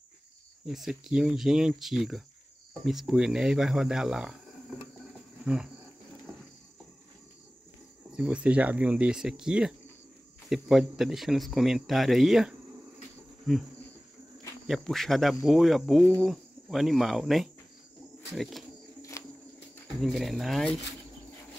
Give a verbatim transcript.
Esse aqui é um engenho antigo. Miss Puiné vai rodar lá. Hum. Se você já viu um desse aqui, você pode estar tá deixando nos comentários aí. Hum. E a puxada boa, a burro, o animal, né? Olha aqui. As engrenagens.